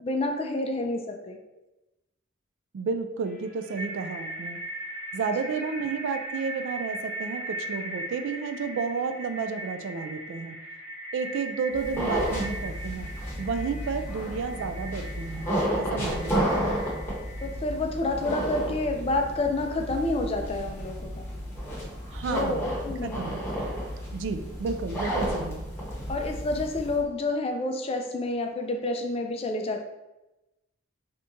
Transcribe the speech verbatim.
बिना कहे रह नहीं सकते। बिल्कुल, ये तो सही कहा आपने। ज़्यादा देर हम नहीं बात किए बिना रह सकते हैं, कुछ लोग होते भी हैं जो बहुत लंबा झगड़ा चला लेते हैं। एक एक, दो दो दिन बात नहीं करते हैं, वहीं पर दूरियाँ ज़्यादा बढ़ती हैं, ऐसा लगता है। तो फिर वो थोड़ा-थोड़ा करके बात करना ख़त्म ही हो जाता है उन लोगों का। हाँ, खत्म। जी, बिल्कुल, बिल्कुल सही। और इस वजह से लोग जो हैं वो स्ट्रेस में या फिर डिप्रेशन में भी चले जाते